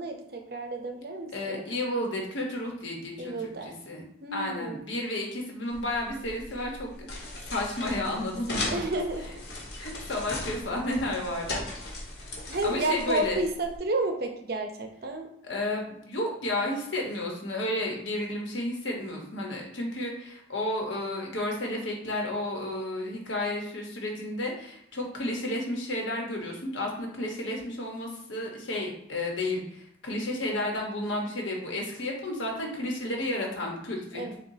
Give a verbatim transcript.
Neydi, tekrar edebilir misin? Ee, Evil Dead, kötü ruh diye geçiyor Evil Türkçesi. Hmm. Aynen. Bir ve ikisi, bunun bayağı bir serisi var. Çok saçma ya, anladın mı? Salak sahneler vardı. Hayır, ama şey böyle hissettiriyor mu peki gerçekten? E, yok ya, hissetmiyorsun. Öyle gerilim şey hissetmiyorsun. Hani çünkü o e, görsel efektler, o e, hikaye sürecinde çok klişeleşmiş şeyler görüyorsun. Aslında klişeleşmiş olması şey e, değil. Klişe şeylerden bulunan bir şey değil. Bu eski yapım zaten klişeleri yaratan kült film. Evet.